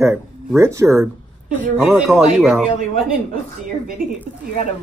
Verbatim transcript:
Okay, Richard, I'm going to call you out. You're the only one in most of your videos. You got a